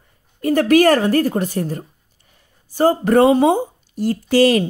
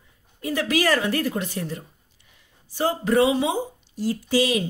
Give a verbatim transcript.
இந்த பிஆர் வந்து இது கூட சேர்ந்துடும். So promo ethane